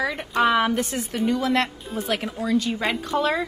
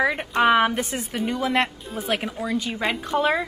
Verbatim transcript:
Um, this is the new one that was like an orangey red color.